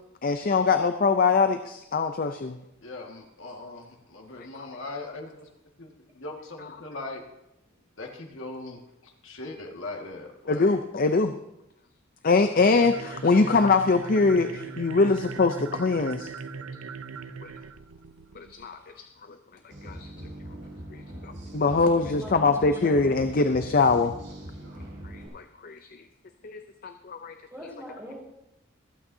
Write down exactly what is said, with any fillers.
and she don't got no probiotics, I don't trust you. Yeah, uh, uh, my baby mama, I, I yolk something like that keep your shit like that. They do, they do. And, and when you coming off your period, you really supposed to cleanse. But it's not. It's like guys just take But hoes just come off their period and get in the shower.